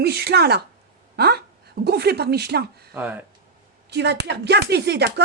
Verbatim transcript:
Michelin là, hein, gonflé par Michelin. Ouais. Tu vas te faire bien baiser, d'accord?